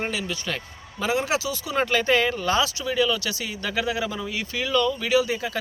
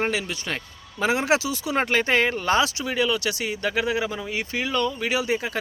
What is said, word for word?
నేను బిష్నాయక్. మనం కనుక చూసుకున్నట్లయితే లాస్ట్ వీడియోలో వచ్చేసి దగ్గర దగ్గర మనం ఈ ఫీల్డ్లో వీడియోలు తీయక